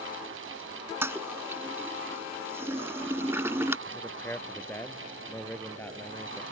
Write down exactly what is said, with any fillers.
Prepare for the dead. No rigging that liner.